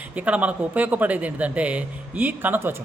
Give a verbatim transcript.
ఇక్కడ మనకు ఉపయోగపడేది ఏంటంటే ఈ కణత్వచం